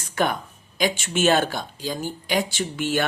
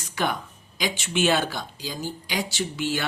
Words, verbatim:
इसका H B are का यानी एच बी आर